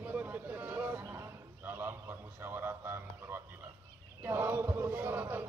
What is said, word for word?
dalam permusyawaratan perwakilan dalam permusyawaratan